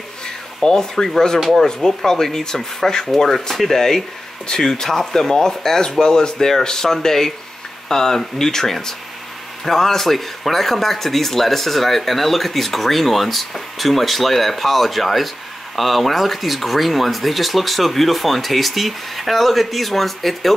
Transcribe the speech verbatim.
All three reservoirs will probably need some fresh water today to top them off, as well as their Sunday um, nutrients. Now honestly, when I come back to these lettuces and I, and I look at these green ones, too much light, I apologize. Uh, when I look at these green ones, they just look so beautiful and tasty. And I look at these ones, it, it'll